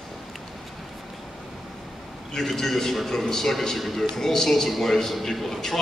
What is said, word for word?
You could do this for a couple of seconds, you could do it from all sorts of ways, and people have tried.